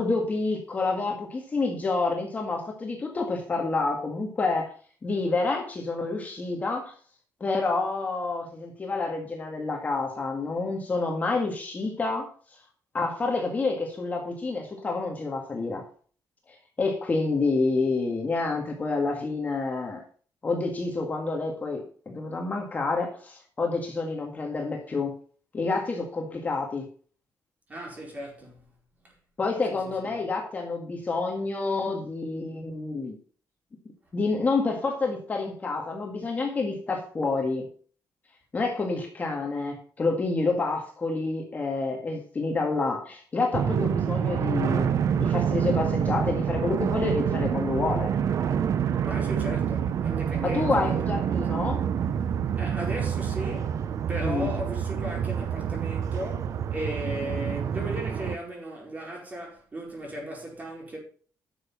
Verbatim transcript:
proprio piccola, aveva pochissimi giorni, insomma ho fatto di tutto per farla comunque vivere, ci sono riuscita, però si sentiva la regina della casa. Non sono mai riuscita a farle capire che sulla cucina e sul tavolo non ci doveva salire. E quindi niente, poi alla fine ho deciso, quando lei poi è venuta a mancare, ho deciso di non prenderne più. I gatti sono complicati. Ah, sì, certo. Poi Sì, sì, secondo sì. me i gatti hanno bisogno di, di- non per forza di stare in casa, hanno bisogno anche di star fuori. Non è come il cane, che lo pigli, lo pascoli e è finita là. Il gatto ha proprio bisogno di, di farsi le sue passeggiate, di fare quello che vuole e rientrare quando vuole. Ah, sì, certo, Ma tu hai un indipendente. giardino? Eh, adesso sì, Mm. però ho vissuto anche in appartamento e devo dire che almeno la razza, l'ultima, cioè Basset Town, che